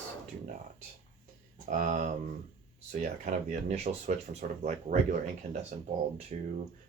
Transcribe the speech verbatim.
do not. Um, so yeah, kind of the initial switch from sort of like regular incandescent bulb to